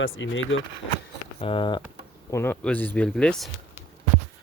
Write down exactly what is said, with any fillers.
Pas Imego uni o'zingiz belgilaysiz.